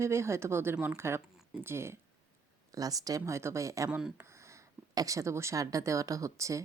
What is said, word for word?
ভেবে হয়তো বা ওদের মন খারাপ যে লাস্ট টাইম হয়তো বা এমন একসাথে বসে আড্ডা দেওয়াটা হচ্ছে।